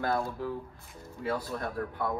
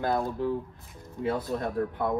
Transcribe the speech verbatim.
Malibu. We also have their power